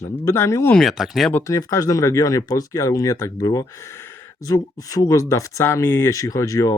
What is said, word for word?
no bynajmniej u mnie tak, nie? Bo to nie w każdym regionie Polski, ale u mnie tak było. Z usługodawcami, jeśli chodzi o